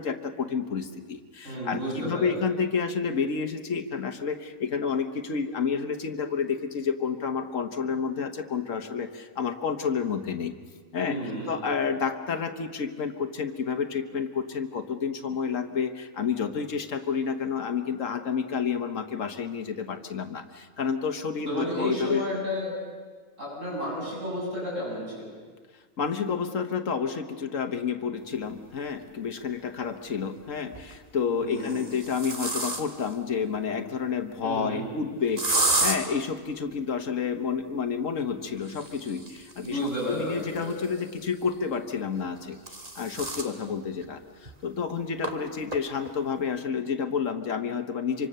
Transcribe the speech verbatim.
যে একটা কঠিন পরিস্থিতি। আর কিভাবে এখান থেকে আসলে বেরিয়ে এসেছি, এখানে আসলে এখানে অনেক কিছুই আমি আসলে চিন্তা করে দেখেছি যে কোনটা আমার কন্ট্রোলের মধ্যে আছে, কোনটা আসলে আমার কন্ট্রোলের মধ্যে নেই। হ্যাঁ? তো আ ডাক্তাররা কি ট্রিটমেন্ট করছেন, কিভাবে ট্রিটমেন্ট করছেন, কতদিন সময় লাগবে, আমি যতই চেষ্টা করি না কেন, আমি কিন্তু আগামীকালই আমার মাকে বাসায় নিয়ে যেতে পারছিলাম না। কারণ তোর শরীর তো মানে ওই এভাবে সময়টায় আপনার মানসিক অবস্থাটা কেমন ছিল? মানসিক অবস্থাটা তো অবশ্যই কিছুটা ভেঙে পড়েছিলাম। হ্যাঁ? বেশ খানিকটা খারাপ ছিল। হ্যাঁ? তো এখানে যেটা আমি হয়তোবা করতাম যে মানে এক ধরনের ভয়, হুম, উদ্বেগ, হ্যাঁ? এইসব কিছু কিন্তু আসলে মনে মানে মনে হচ্ছিল সবকিছুই। আরকি বুঝতে সবকিছু পারলাম। মিলিয়ে যেটা হচ্ছিল যে কিছুই করতে পারছিলাম না আছে। আর সত্যি কথা বলতে যেটা। তো তখন যেটা করেছি যে শান্তভাবে আসলে যেটা বললাম যে আমি হয়তোবা নিজে